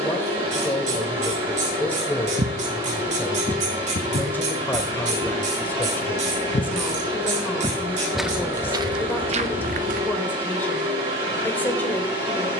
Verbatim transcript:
Essentially,